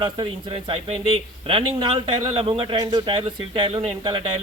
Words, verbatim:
వస్తుంది. ఇన్సూరెన్స్ అయిపోయింది. రన్నింగ్ నాలుగు టైర్ల ముంగట రెండు టైర్లు సిల్ టైర్లు వెనకాల టైర్లు